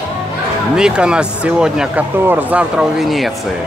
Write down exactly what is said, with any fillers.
Миконос сегодня, Котор, завтра в Венеции.